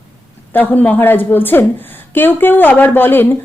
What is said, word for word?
তখন মহারাজ বলছেন, কেউ কেউ আবার বলেন